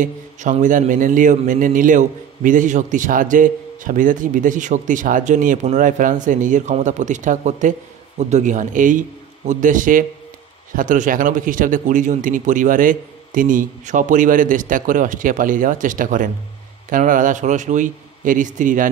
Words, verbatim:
সংবিধান মেনে নিলেও মেনে নিলেও বিদেশি শক্তি সাহায্যে বিদেশি বিদেশি শক্তির সাহায্য নিয়ে পুনরায় ফ্রান্সে নিজের ক্ষমতা প্রতিষ্ঠা করতে উদ্যোগী হন। এই উদ্দেশ্যে সতেরোশো একানব্বই খ্রিস্টাব্দে কুড়ি জুন তিনি পরিবারে তিনি সপরিবারে দেশ ত্যাগ করে অস্ট্রিয়া পালিয়ে যাওয়ার চেষ্টা করেন, কেননা রাজা ষোড়শ লুই এর স্ত্রী রানী